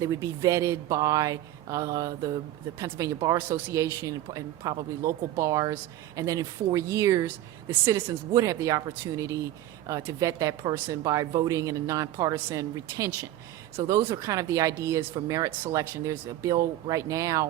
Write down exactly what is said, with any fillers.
They would be vetted by uh, the, the Pennsylvania Bar Association and probably local bars. And then in four years, the citizens would have the opportunity uh, to vet that person by voting in a nonpartisan retention. So those are kind of the ideas for merit selection. There's a bill right now